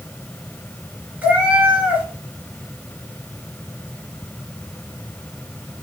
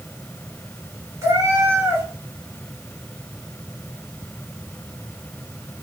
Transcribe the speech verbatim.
(no speech)